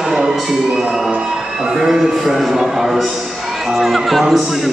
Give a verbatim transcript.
Shout out to uh, a very good friend of ours, uh, Pharmacy.